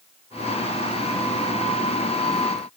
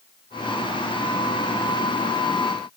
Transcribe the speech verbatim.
(no speech)